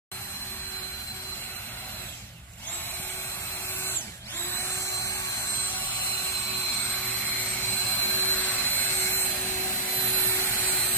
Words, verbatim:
(no speech)